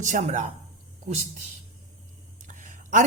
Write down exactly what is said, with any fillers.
হচ্ছে আমরা কুস্তি। আর